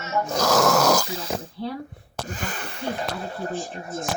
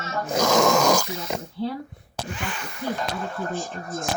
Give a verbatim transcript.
Do that with him. If that's the case, I would keep it a year.